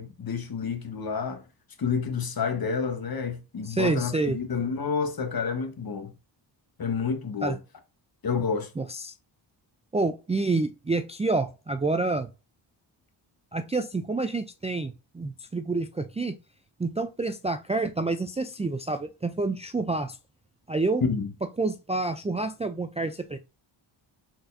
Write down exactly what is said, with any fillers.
deixa o líquido lá, acho que o líquido sai delas, né? E Sei, bota na sei. ferida. Nossa, cara, é muito bom. É muito Cara, bom. Eu gosto. nossa. Ou, e, e aqui, ó, agora, aqui assim, como a gente tem os frigoríficos aqui, então o preço da carne tá mais acessível, sabe? Até falando de churrasco. Aí eu, Uhum. para churrasco, tem alguma carne que você prefere?